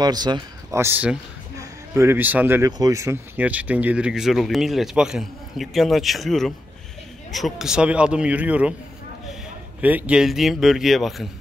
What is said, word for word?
Varsa açsın. Böyle bir sandalye koysun. Gerçekten geliri güzel oluyor. Millet bakın, dükkandan çıkıyorum. Çok kısa bir adım yürüyorum. Ve geldiğim bölgeye bakın.